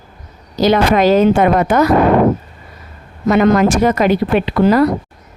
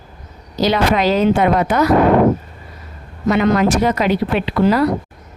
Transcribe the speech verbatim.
ఇలా ఫ్రై అయిన తర్వాత మనం మంచిగా కడిగి పెట్టుకున్న